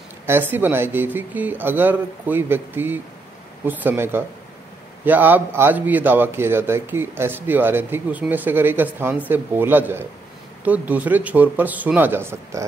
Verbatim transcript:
ऐसी बनाई गई थी कि अगर कोई व्यक्ति उस समय का, या आप आज भी ये दावा किया जाता है कि ऐसी दीवारें थी कि उसमें से अगर एक स्थान से बोला जाए तो दूसरे छोर पर सुना जा सकता है।